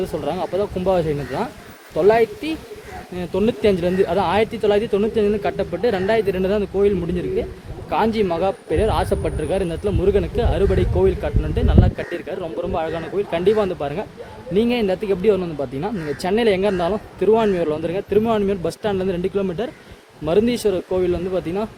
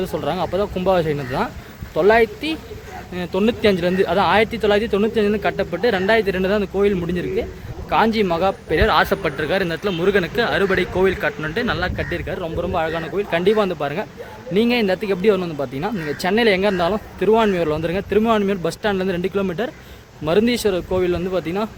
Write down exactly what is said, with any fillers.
சொல்கிறாங்க. அப்போ தான் கும்பாபிஷேகம் தான் தொள்ளாயிரத்தி தொண்ணூற்றி அஞ்சுலேருந்து அதான் ஆயிரத்தி தொள்ளாயிரத்தி தொண்ணூற்றி அஞ்சுலேருந்து கட்டப்பட்டு ரெண்டாயிரத்தி ரெண்டு தான் அந்த கோயில் முடிஞ்சிருக்கு. காஞ்சி மகா பெரியார் ஆசைப்பட்டிருக்காரு இந்த இடத்துல முருகனுக்கு அறுபடை கோவில் கட்டணுன்ட்டு நல்லா கட்டியிருக்காரு. ரொம்ப ரொம்ப அழகான கோவில். கண்டிப்பாக வந்து பாருங்கள். நீங்கள் இந்த இடத்துக்கு எப்படி வரணும் வந்து பார்த்தீங்கன்னா, நீங்கள் சென்னையில் எங்கே இருந்தாலும் திருவான்மியூரில் வந்துருங்க. திருவான்மியூர் பஸ் ஸ்டாண்ட்லேருந்து ரெண்டு கிலோமீட்டர். மருந்தீஸ்வரர் கோவில் வந்து பார்த்தீங்கன்னா